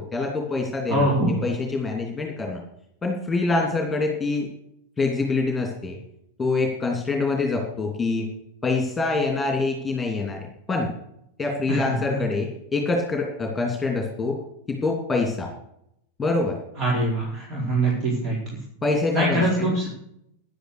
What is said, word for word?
त्याला तो पैसा देणं, ती हां. पैशाची मॅनेजमेंट करणं. पण फ्रीलान्सरकडे ती फ्लेक्सिबिलिटी नसते. तो एक कन्स्ट्रेंटमध्ये जगतो, की पैसा येणार आहे की नाही येणार आहे. पण त्या फ्रीलान्सरकडे एकच क्र कन्स्ट्रेंट असतो, की तो पैसा. बरोबर. अरे वाह! नक्कीच, नक्कीच. पैशाचा नाही खरंच खूप कन्स्ट्रेंट.